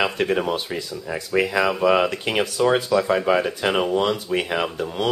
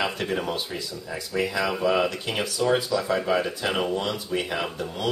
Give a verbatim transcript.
have to be the most recent X. We have uh, the King of Swords, qualified by the ten oh ones. We have the Moon.